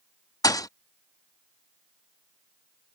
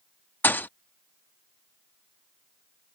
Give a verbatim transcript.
(no speech)